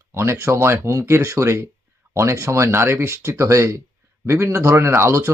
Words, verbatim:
অনেক সময় হুমকির সুরে, অনেক সময় নারে বিস্তৃত হয়ে বিভিন্ন ধরনের আলোচনা